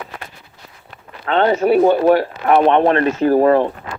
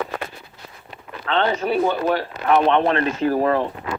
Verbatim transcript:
Honestly, what what I, I wanted to see the world.